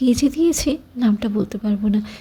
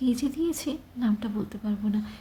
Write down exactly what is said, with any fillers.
কে যে দিয়েছে নামটা বলতে পারবো না,